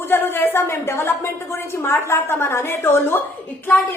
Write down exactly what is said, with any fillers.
పూజలు చేస్తాం, మేము డెవలప్మెంట్ గురించి మాట్లాడతామని అనేటోళ్ళు ఇట్లాంటి